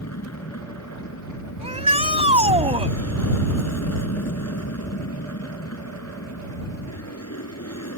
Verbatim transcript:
No!